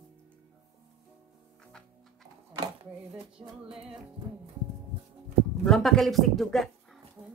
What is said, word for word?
Belum pakai lipstick juga.